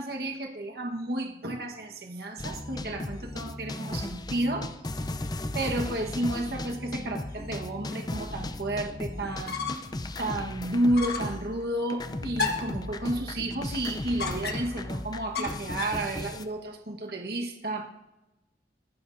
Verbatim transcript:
serie que te deja muy buenas enseñanzas, y te la cuento, todo tiene como sentido, pero pues sí muestra pues que ese carácter de hombre como tan fuerte, tan, tan duro, tan rudo, y como fue con sus hijos, y, y la vida le enseñó como a flaquear, a ver los otros puntos de vista.